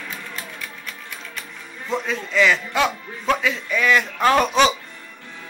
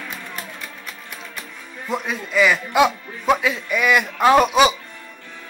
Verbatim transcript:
Put this ass up. Put this ass all up.